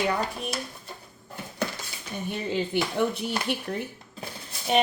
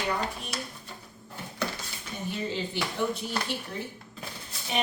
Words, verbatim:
Rocky. And here is the O G hickory.